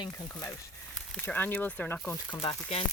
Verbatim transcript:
can come out. With your annuals, they're not going to come back again.